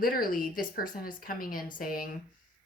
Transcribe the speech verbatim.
literally this person is coming in saying,